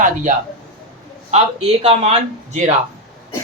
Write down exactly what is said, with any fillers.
दिया। अब ए का मान जे रहा,